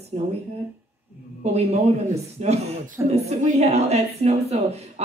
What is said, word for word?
Snow we had? When we mowed when the snow, we had all that snow, so